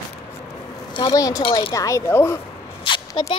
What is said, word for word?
Probably until I die, though. But then